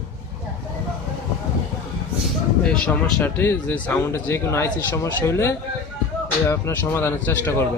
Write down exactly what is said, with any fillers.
এই সমস্যাটি যে সাউন্ডে যে কোনো আইসির সমস্যা হলে আপনার সমাধানের চেষ্টা করবেন।